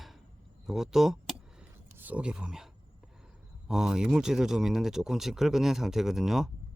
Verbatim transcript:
요것도 속에 보면 어, 이물질들 좀 있는데 조금 긁어낸 상태거든요.